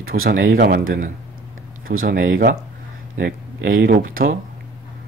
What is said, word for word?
도선 A가 만드는 도선 A가 이제 A로부터